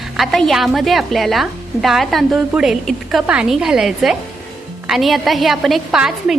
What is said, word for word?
आता यामध्ये आपल्याला डाळ तांदूळ बुडेल इतकं पाणी घालायचंय आणि आता हे आपण एक पाच मिनिट